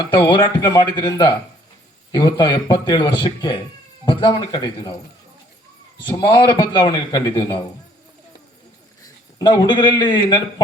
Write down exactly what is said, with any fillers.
ಅಂತ ಹೋರಾಟ ಮಾಡಿದ್ರಿಂದ ಇವತ್ತು ನಾವು ಎಪ್ಪತ್ತೇಳು ವರ್ಷಕ್ಕೆ ಬದಲಾವಣೆ ಕಂಡಿದ್ದೀವಿ. ನಾವು ಸುಮಾರು ಬದಲಾವಣೆ ಕಂಡಿದ್ದೀವಿ. ನಾವು ನಾವು ಹುಡುಗರಲ್ಲಿ ನೆನಪು